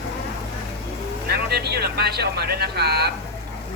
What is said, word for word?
นักท่องเที่ยวที่อยู่ลำป้ายช่วยออกมาด้วยนะครับ